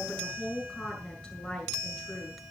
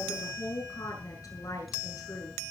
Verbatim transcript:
open the whole continent to light and truth.